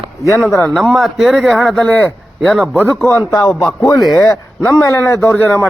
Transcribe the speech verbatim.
ಏನಂದ್ರೆ ನಮ್ಮ ತೆರಿಗೆ ಹಣದಲ್ಲಿ ಏನೋ ಬದುಕುವಂತ ಒಬ್ಬ ಕೂಲಿ ನಮ್ಮ ಮೇಲೇನೆ ದೌರ್ಜನ್ಯ ಮಾಡಿ